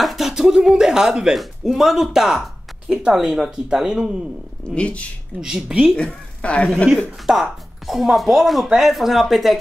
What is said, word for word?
Aqui tá todo mundo errado, velho. O mano tá... O que ele tá lendo aqui? Tá lendo um... Nietzsche. Um gibi? Ah, é. Tá com uma bola no pé, fazendo uma peteca